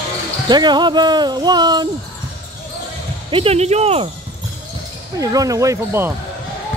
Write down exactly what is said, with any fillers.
Take a hover. One. Ethan, it's yours. Why are you running away from ball?